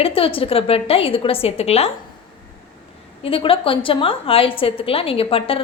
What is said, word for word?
எடுத்து வச்சிருக்கிற பிரெட்டை இது கூட சேர்த்துக்கலாம். இது கூட கொஞ்சமாக ஆயில் சேர்த்துக்கலாம். நீங்கள் பட்டர்